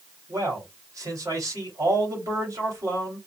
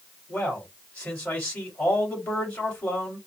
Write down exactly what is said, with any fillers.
Well, since I see all the birds are flown,